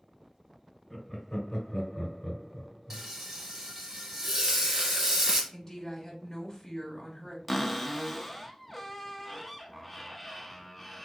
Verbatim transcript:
Indeed, I had no fear on her account.